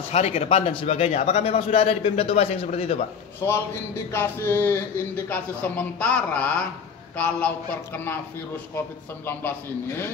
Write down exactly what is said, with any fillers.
hari ke depan dan sebagainya. Apakah memang sudah ada di Pemda Tobas yang seperti itu, Pak? Soal indikasi indikasi sementara kalau terkena virus COVID sembilan belas ini